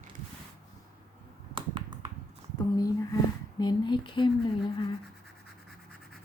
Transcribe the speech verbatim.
ตรงนี้นะคะเน้นให้เข้มเลยนะคะ